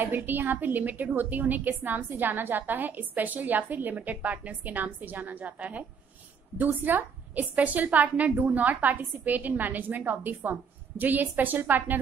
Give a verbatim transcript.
Liability यहाँ पे limited होती है, उन्हें किस नाम से जाना जाता है, स्पेशल या फिर लिमिटेड पार्टनर्स के नाम से जाना जाता है। दूसरा, special partner do not participate in management of the firm. जो ये स्पेशल पार्टनर